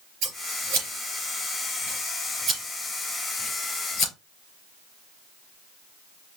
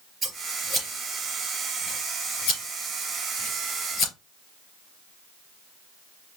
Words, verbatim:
(no speech)